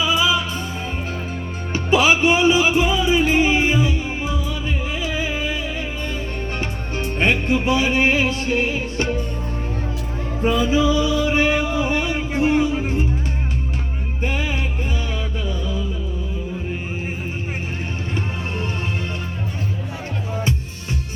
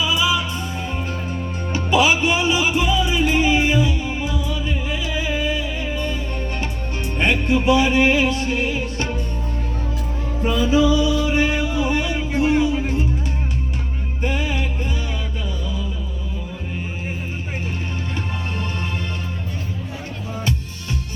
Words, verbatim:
পাগল করলি আমারে একবারে সে প্রাণরে বন্ধু দেখা দাও রে।